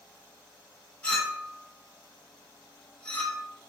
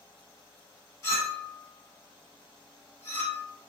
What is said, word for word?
(no speech)